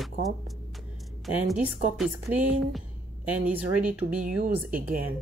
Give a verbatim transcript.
cup, and this cup is clean and is ready to be used again.